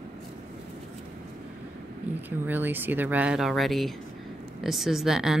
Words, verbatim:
You can really see the red already. This is the end